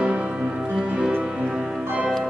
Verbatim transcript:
(no speech)